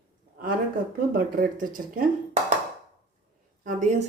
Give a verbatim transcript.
அரை cup butter எடுத்து வச்சுருக்கேன். அதையும்